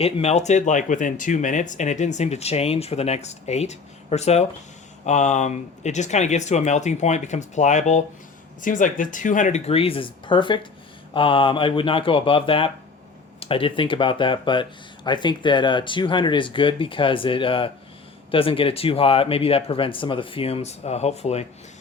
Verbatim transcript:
it melted like within two minutes, and it didn't seem to change for the next eight or so. Um, it just kind of gets to a melting point, becomes pliable. It seems like the two hundred degrees is perfect. Um, I would not go above that. I did think about that, but I think that uh, two hundred is good because it uh, doesn't get it too hot. Maybe that prevents some of the fumes, uh, hopefully.